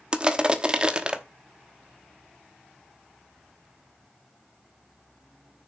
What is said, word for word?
(no speech)